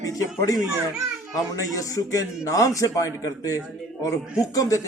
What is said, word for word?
नीचे पड़ी हुई हैं, हम उन्हें यीशु के नाम से बाइंड करते और हुक्म देते